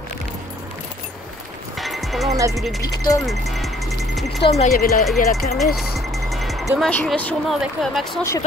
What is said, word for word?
Là on a vu le Big Tom. Big Tom, là il y avait la, il y a la kermesse. Demain j'irai sûrement avec euh, Maxence, je sais pas.